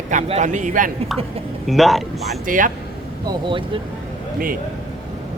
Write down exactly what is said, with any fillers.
กับจอห์นนี่อีแวน nice หวานเจี๊ยบโอ้โหนี่